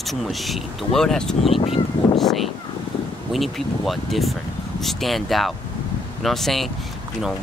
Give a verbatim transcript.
Too much sheep. The world has too many people who are the same. We need people who are different, who stand out. You know what I'm saying? You know,